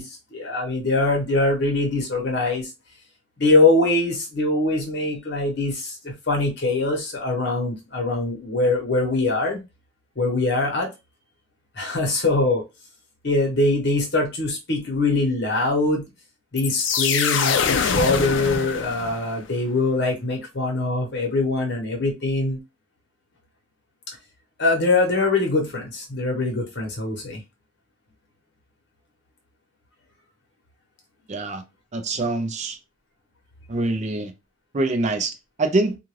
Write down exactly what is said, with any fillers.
I mean, they are they are really disorganized. They always they always make like this funny chaos around around where where we are, where we are at. So yeah, they they start to speak really loud. They scream at each other. Uh, they will like make fun of everyone and everything. Uh, they are they are really good friends. They are really good friends, I will say. Yeah, that sounds really really nice. I think